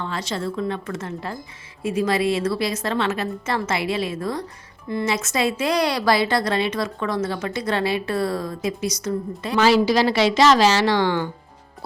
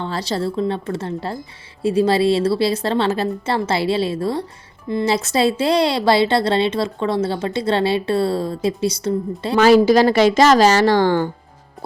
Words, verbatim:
వారు చదువుకున్నప్పుడుదంట ఇది. మరి ఎందుకు ఉపయోగిస్తారో మనకంతే అంత ఐడియా లేదు. నెక్స్ట్ అయితే బయట గ్రనైట్ వర్క్ కూడా ఉంది కాబట్టి గ్రనైట్ తెప్పిస్తుంటే మా ఇంటి వెనకైతే ఆ వ్యాన్